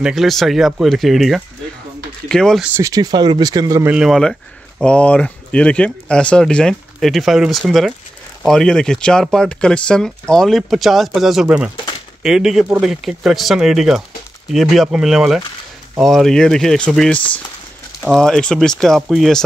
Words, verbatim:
Necklace चाहिए आपको, ये देखिए एडी का केवल सिक्सटी फाइव रुपीज़ के अंदर मिलने वाला है। और ये देखिए ऐसा डिज़ाइन एटी फाइव रुपीज़ के अंदर है। और ये देखिए चार पार्ट कलेक्शन ओनली पचास पचास रुपये में एडी के पूरा देखिए कलेक्शन एडी का, ये भी आपको मिलने वाला है। और ये देखिए एक सौ बीस एक सौ बीस का आपको ये